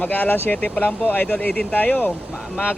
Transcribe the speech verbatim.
Mag-alas siyete pa lang po, Idol eighteen tayo. Ma